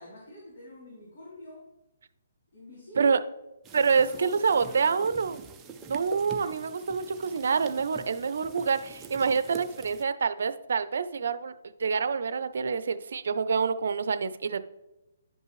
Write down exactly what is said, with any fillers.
Imagínate tener un unicornio invisible. Pero, pero es que lo sabotea uno. No, a mí me gusta mucho cocinar, es mejor, es mejor jugar. Imagínate la experiencia de tal vez, tal vez llegar, llegar a volver a la Tierra y decir, sí, yo jugué a uno con unos aliens y le